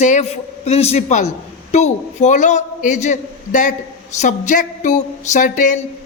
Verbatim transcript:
safe principle to follow is that subject to certain